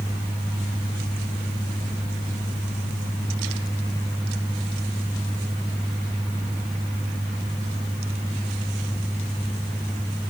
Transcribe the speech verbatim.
(no speech)